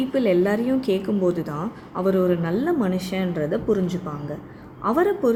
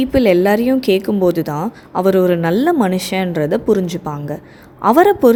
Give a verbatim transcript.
People எல்லாரையும் கேட்கும்போது தான் அவர் ஒரு நல்ல மனுஷன்றதை புரிஞ்சுப்பாங்க. அவரை பொறு